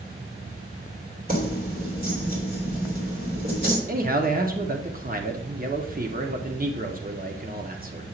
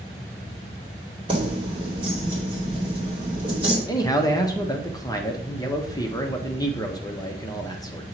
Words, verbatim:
Anyhow, they asked him about the climate and yellow fever and what the Negroes were like and all that sort of